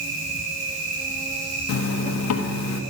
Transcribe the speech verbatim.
(no speech)